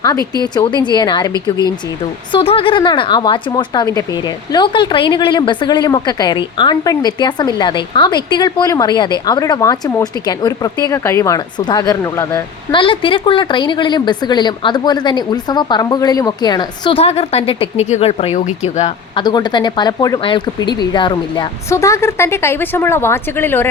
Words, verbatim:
ആ വ്യക്തിയെ ചോദ്യം ചെയ്യാൻ ആരംഭിക്കുകയും ചെയ്തു. സുധാകർ എന്നാണ് ആ വാച്ച് മോഷ്ടാവിന്റെ പേര്. ലോക്കൽ ട്രെയിനുകളിലും ബസ്സുകളിലും ഒക്കെ കയറി ആൺപെൺ വ്യത്യാസമില്ലാതെ ആ വ്യക്തികൾ പോലും അറിയാതെ അവരുടെ വാച്ച് മോഷ്ടിക്കാൻ ഒരു പ്രത്യേക കഴിവാണ് സുധാകരനുള്ളത്. നല്ല തിരക്കുള്ള ട്രെയിനുകളിലും ബസ്സുകളിലും അതുപോലെ തന്നെ ഉത്സവ പറമ്പുകളിലുമൊക്കെയാണ് സുധാകർ തന്റെ ടെക്നിക്കുകൾ പ്രയോഗിക്കുക. അതുകൊണ്ട് തന്നെ പലപ്പോഴും അയാൾക്ക് പിടി വീഴാറുമില്ല. സുധാകർ തന്റെ കൈവശമുള്ള വാച്ചുകളിൽ